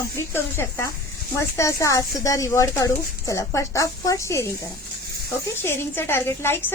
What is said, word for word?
Complete करू शकता। मस्त असं आज सुद्धा रिवॉर्ड काढू। चला फर्स्ट ऑफ फर्स्ट शेअरिंग करा। Okay, शेअरिंगचं target like